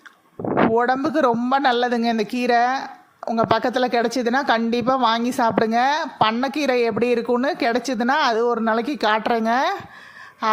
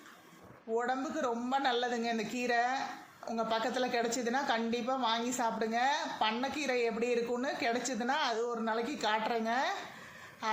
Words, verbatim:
உடம்புக்கு ரொம்ப நல்லதுங்க இந்த கீரை. உங்கள் பக்கத்தில் கிடச்சிதுன்னா கண்டிப்பாக வாங்கி சாப்பிடுங்க. பண்ணைக்கீரை எப்படி இருக்குன்னு கிடச்சிதுன்னா அது ஒரு நாளைக்கு காட்டுறேங்க.